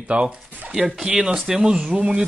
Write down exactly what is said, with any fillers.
e tal. E aqui nós temos o monitor